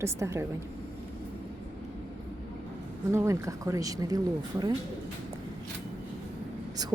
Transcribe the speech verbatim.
триста гривень. В новинках коричневі лофери.